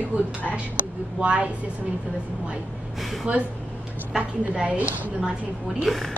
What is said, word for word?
Good. I actually Googled why is there so many feathers in Hawaii. It's because back in the days, in the nineteen forties,